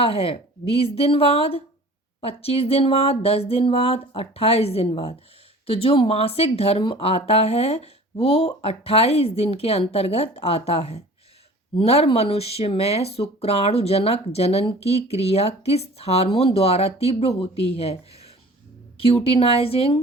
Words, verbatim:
है बीस दिन बाद, पच्चीस दिन बाद, दस दिन बाद, अट्ठाईस दिन बाद। तो जो मासिक धर्म आता है वो अट्ठाईस दिन के अंतर्गत आता है। नर मनुष्य में शुक्राणुजनक जनन की क्रिया किस हार्मोन द्वारा तीव्र होती है? क्यूटिनाइजिंग,